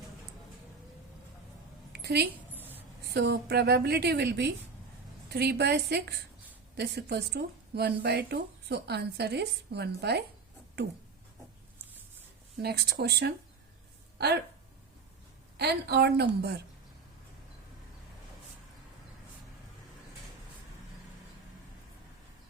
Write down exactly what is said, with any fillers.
three. So probability will be three by six. This equals to one by two. So answer is one by two. Next question. Are an odd number